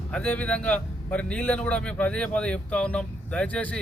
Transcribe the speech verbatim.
అదేవిధంగా మరి నీళ్లను కూడా మేము పదే పదే చెప్తా ఉన్నాం. దయచేసి